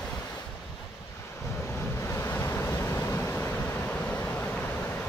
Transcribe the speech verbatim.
(no speech)